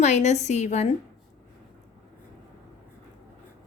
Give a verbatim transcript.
minus C one